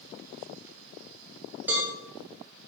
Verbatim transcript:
(no speech)